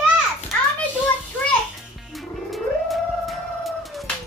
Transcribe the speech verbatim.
Yes, I'm gonna do a trick.